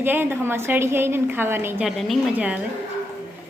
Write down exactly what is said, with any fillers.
જાય તો હમણાં સડી આવીને ખાવાની જાડા નહીં મજા આવે